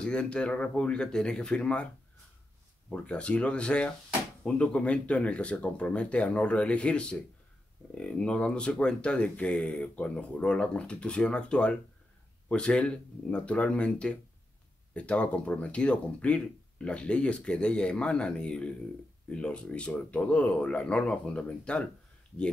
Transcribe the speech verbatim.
El presidente de la República tiene que firmar, porque así lo desea, un documento en el que se compromete a no reelegirse, eh, no dándose cuenta de que cuando juró la Constitución actual, pues él naturalmente estaba comprometido a cumplir las leyes que de ella emanan y, y, los, y sobre todo la norma fundamental.